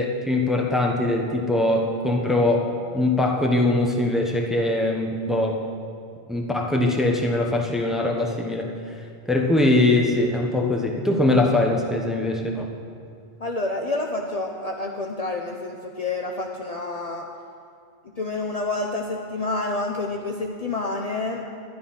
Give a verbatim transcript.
più importanti del tipo compro un pacco di hummus invece che boh, un pacco di ceci, me lo faccio io, una roba simile. Per cui sì, è un po' così. Tu come la fai la spesa invece? Allora, io la faccio a- al contrario, nel senso che la faccio una, più o meno una volta a settimana o anche ogni due settimane